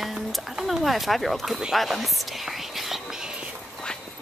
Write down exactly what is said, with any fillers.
And I don't know why a five-year-old couldn't buy them. Staring at me.